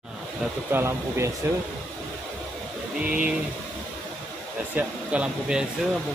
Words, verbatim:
Nah, kita tukar lampu biasa. Jadi dah siap tukar lampu biasa, lampu